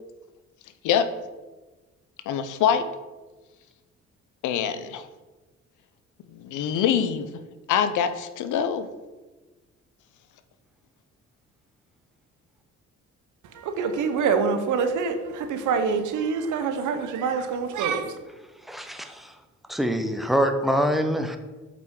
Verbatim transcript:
Yep. I'm gonna swipe and leave. I got to go. Okay, okay, we're at one oh four. Let's hit it. Happy Friday, cheese. God, how's your heart, how's your mind, what's going on with your goals? See, heart, mind.